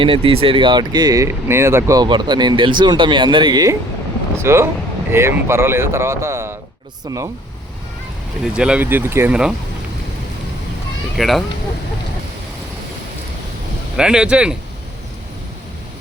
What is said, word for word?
నేనే తీసేది కాబట్టి నేనే తక్కువ పడతా. నేను తెలిసి ఉంటా మీ అందరికీ, సో ఏం పర్వాలేదు. తర్వాత నడుస్తున్నాం. ఇది జల విద్యుత్ కేంద్రం. ఇక్కడ రండి, వచ్చేయండి.